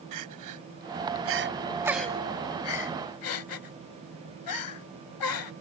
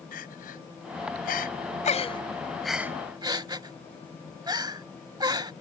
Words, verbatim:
(no speech)